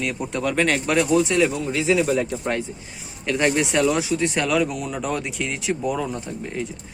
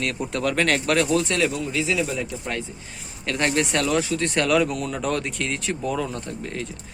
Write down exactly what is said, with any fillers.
নিয়ে পড়তে পারবেন একবারে হোলসেল এবং রিজনেবল একটা প্রাইসে। এটা থাকবে সালোয়ার, সুতি সালোয়ার এবং ওন্নাটাও দেখিয়ে দিচ্ছি, বড় ওন্না থাকবে। এই যে